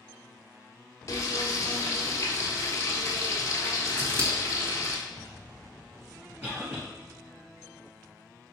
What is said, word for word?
(no speech)